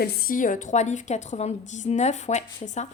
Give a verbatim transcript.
Celle-ci, euh, trois livres quatre-vingt-dix-neuf, ouais, c'est ça.